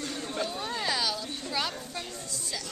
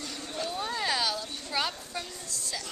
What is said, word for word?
Wow, a prop from the set.